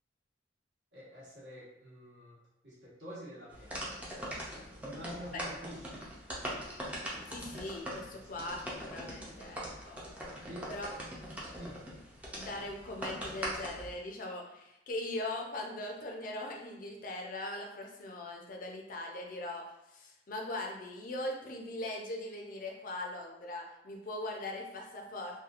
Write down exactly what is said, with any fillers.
e essere mh, rispettosi dell'ambiente. Non è un capisci. Sì, sì, questo qua sicuramente, ecco. Però dare un commento del genere, diciamo che io quando tornerò in Inghilterra la prossima volta dall'Italia dirò: ma guardi, io ho il privilegio di venire qua a Londra, mi può guardare il passaporto?